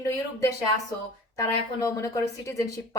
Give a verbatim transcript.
Europe দেশে আসো, তারা এখনো মনে করো সিটিজেনশিপ